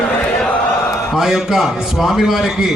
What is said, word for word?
ఆ యొక్క స్వామి వారికి